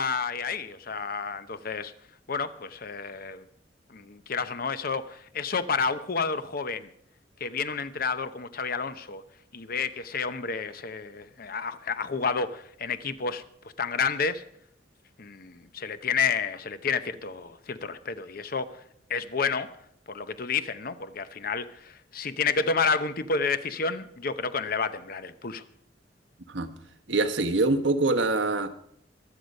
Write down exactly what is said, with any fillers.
ahí, ahí. O sea, entonces, bueno, pues eh, quieras o no, eso, eso para un jugador joven que viene un entrenador como Xabi Alonso y ve que ese hombre se, ha, ha jugado en equipos pues tan grandes, mmm, se le tiene, se le tiene cierto, cierto respeto, y eso es bueno por lo que tú dices, ¿no? Porque al final, si tiene que tomar algún tipo de decisión, yo creo que no le va a temblar el pulso. Ajá. ¿Y has seguido un poco la,